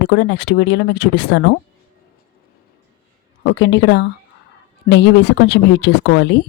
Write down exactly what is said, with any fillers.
అది కూడా నెక్స్ట్ వీడియోలో మీకు చూపిస్తాను. ఓకే అండి, ఇక్కడ నెయ్యి వేసి కొంచెం హీట్ చేసుకోవాలి.